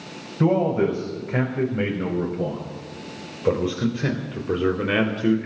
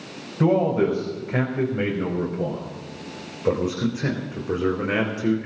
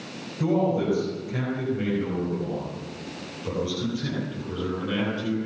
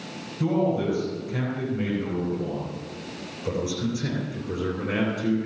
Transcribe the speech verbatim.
To all this the captive made no reply, but was content to preserve an attitude